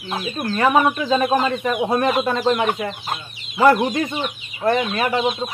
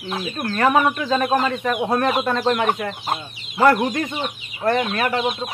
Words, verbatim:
এইটো মিয়া মানুহটো যেনেকৈ মাৰিছে অসমীয়াটো তেনেকৈ মাৰিছে মই সুধিছো মিয়া ড্ৰাইভাৰটো